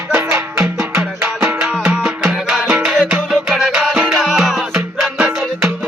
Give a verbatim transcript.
(no speech)